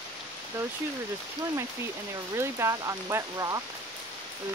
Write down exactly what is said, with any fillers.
those shoes were just peeling my feet, and they were really bad on wet rock.